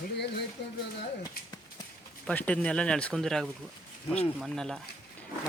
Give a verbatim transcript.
first ಇದನ್ನೆಲ್ಲ ನೆನೆಸ್ಕೊಂಡಿರಾಗಬೇಕು first ಮಣ್ಣೆಲ್ಲ